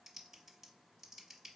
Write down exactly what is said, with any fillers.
(no speech)